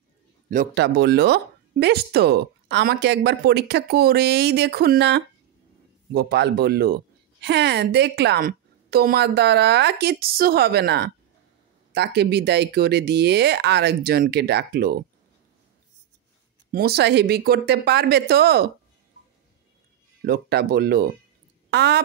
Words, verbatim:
লোকটা বলল, বেশ তো, আমাকে একবার পরীক্ষা করেই দেখুন না। গোপাল বলল, হ্যাঁ দেখলাম, তোমার দ্বারা কিচ্ছু হবে না। তাকে বিদায় করে দিয়ে আরেকজনকে ডাকলো। মুসাহিবি করতে পারবে তো? লোকটা বলল, আপ